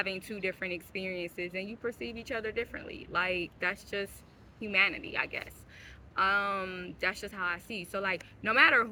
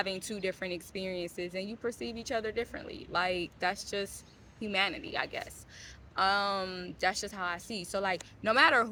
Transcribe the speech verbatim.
having two different experiences and you perceive each other differently. Like, that's just humanity, I guess. Um, that's just how I see. So, like, no matter